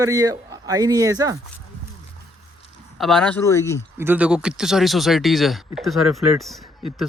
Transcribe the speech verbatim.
पर ये आई नहीं है ऐसा, अब आना शुरू होएगी। इधर देखो कितनी सारी सोसाइटीज है, इतने सारे फ्लैट्स, इतने